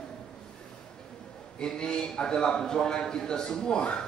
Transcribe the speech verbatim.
Ini adalah perjuangan kita semua.